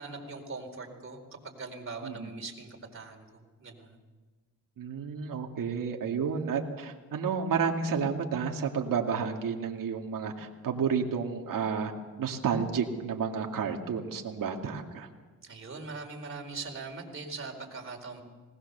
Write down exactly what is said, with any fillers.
Hanap yung comfort ko kapag halimbawa Mm. nami-miss ko yung kabataan ko, gano'n. Hmm, okey. Ayun at ano, maraming salamat, ah, sa pagbabahagi ng iyong mga paboritong, ah, nostalgic na mga cartoons nung bata ka. Ayun, maraming maraming salamat din sa pagkakataong